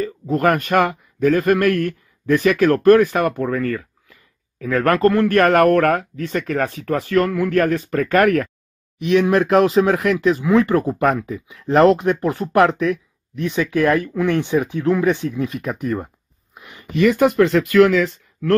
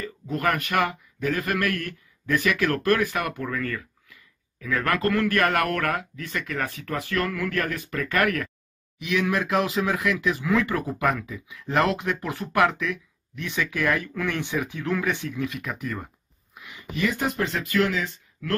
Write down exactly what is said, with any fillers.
Guhan Shah del F M I decía que lo peor estaba por venir. En el Banco Mundial ahora dice que la situación mundial es precaria y en mercados emergentes muy preocupante. La O C D E, por su parte, dice que hay una incertidumbre significativa. Y estas percepciones no